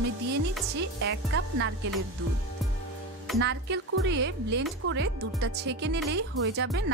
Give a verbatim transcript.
আমি দিয়ে নিচ্ছি এক কাপ নারকেলের দুধ। নারকেল কুড়িয়ে ব্লেন্ড করে দুধটা ছেঁকে নিলেই হয়ে যাবে